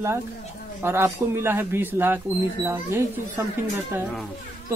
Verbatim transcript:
लाख और आपको मिला है बीस लाख उन्नीस लाख, यही चीज समथिंग रहता है।